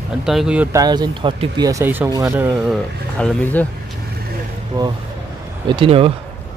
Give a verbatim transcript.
अनि तपाईको यो टायर चाहिँ थर्टी पीएसआई सम्म हाल्न मिल्छ। अब यति नै हो।